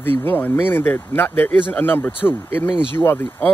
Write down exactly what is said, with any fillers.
the one, meaning that not there isn't a number two. It means you are the only